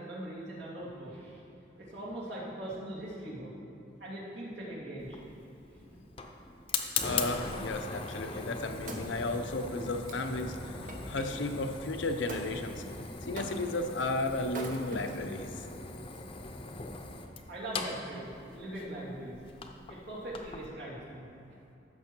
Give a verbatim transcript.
memory is in a notebook. It's almost like a personal history book, and it keeps them engaged. Uh, yes, absolutely. That's amazing. I also preserve families' history for future generations. Senior citizens are living libraries. I love libraries, living libraries. It perfectly describes them.